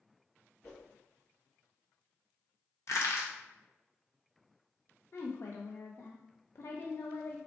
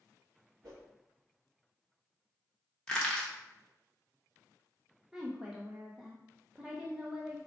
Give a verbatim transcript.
I'm quite aware of that, but I didn't know whether